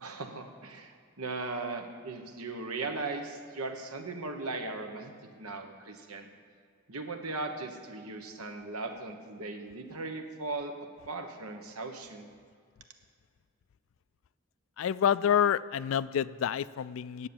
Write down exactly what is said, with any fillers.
Uh, if you realize you are sounding more like a romantic now, Christian. You want the objects to be used and loved until they literally fall apart from exhaustion. I rather an object die from being used